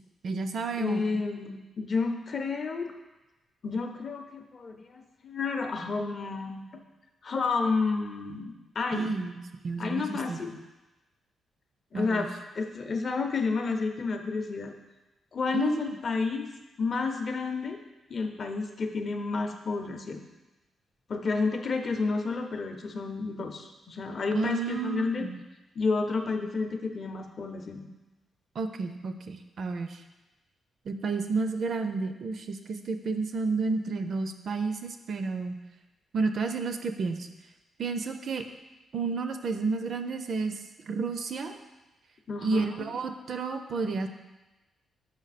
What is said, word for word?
¿Ella sabe o...? Eh, yo creo, yo creo que podría ser, um, um, ay, Ay, sí, yo sí hay me una asusté. fácil. O A ver. sea, es, es algo que yo me la sé y que me da curiosidad. ¿Cuál es el país más grande y el país que tiene más población? Porque la gente cree que es uno solo, pero de hecho son dos. O sea, hay un país que es más Ah, grande y otro país diferente que tiene más población. ok, ok. A ver. El país más grande. Uy, es que estoy pensando entre dos países, pero bueno, te voy a decir los que pienso. Pienso que uno de los países más grandes es Rusia y Ajá. el otro podría